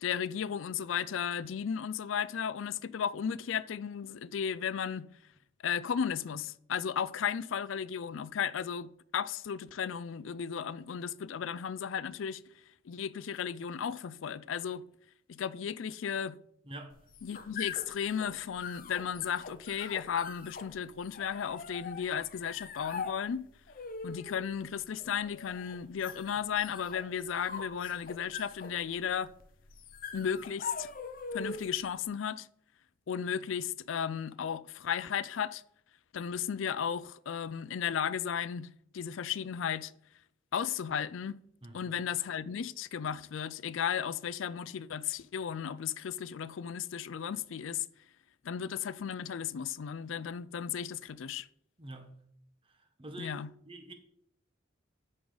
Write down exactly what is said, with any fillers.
der Regierung und so weiter dienen und so weiter. Und es gibt aber auch umgekehrt, den, die, wenn man äh, Kommunismus, also auf keinen Fall Religion, auf kein, also absolute Trennung irgendwie so. Und das wird, aber dann haben sie halt natürlich jegliche Religion auch verfolgt. Also ich glaube, jegliche, ja. jegliche Extreme von, wenn man sagt, okay, wir haben bestimmte Grundwerte, auf denen wir als Gesellschaft bauen wollen. Und die können christlich sein, die können wie auch immer sein. Aber wenn wir sagen, wir wollen eine Gesellschaft, in der jeder möglichst vernünftige Chancen hat und möglichst ähm, auch Freiheit hat, dann müssen wir auch ähm, in der Lage sein, diese Verschiedenheit auszuhalten. Mhm. Und wenn das halt nicht gemacht wird, egal aus welcher Motivation, ob es christlich oder kommunistisch oder sonst wie ist, dann wird das halt Fundamentalismus. Und dann, dann, dann, dann sehe ich das kritisch. Ja. Also ja. Ich, ich,